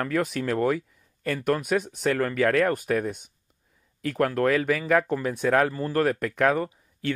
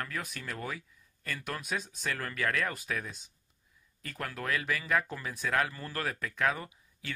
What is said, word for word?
cambio, si me voy, entonces se lo enviaré a ustedes. Y cuando Él venga, convencerá al mundo de pecado,